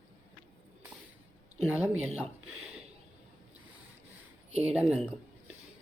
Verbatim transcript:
நலம் எல்லாம் இடமெங்கும்